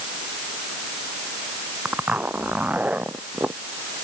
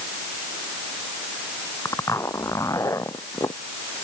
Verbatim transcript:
(no speech)